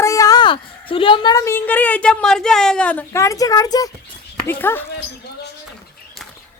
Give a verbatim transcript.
പറയാ സുലിയമ്മയുടെ മീൻകറി കഴിച്ചാൽ മറിഞ്ഞായേക്കാന്ന്. കാണിച്ചേ കാണിച്ചേ ദിക്ക